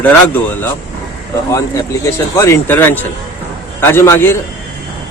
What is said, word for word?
ऑर्डराक दवरलो on application for intervention. ताजे मागीर